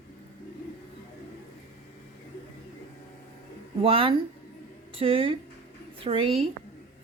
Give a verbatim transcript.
One, two, three,